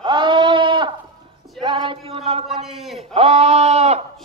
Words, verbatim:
चहा पिऊ नको